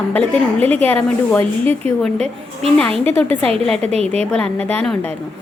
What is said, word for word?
അമ്പലത്തിനുള്ളിൽ കയറാൻ വേണ്ടി വലിയ ക്യൂ ഉണ്ട്. പിന്നെ അതിൻ്റെ തൊട്ട് സൈഡിലായിട്ട് ഇതേപോലെ അന്നദാനം ഉണ്ടായിരുന്നു.